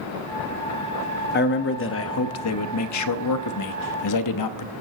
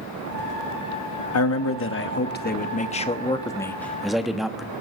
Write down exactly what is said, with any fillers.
I remember that I hoped they would make short work of me, as I did not